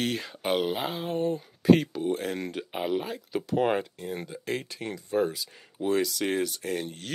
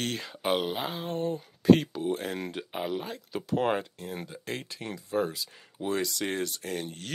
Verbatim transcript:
allow people, and I like the part in the eighteenth verse where it says, and you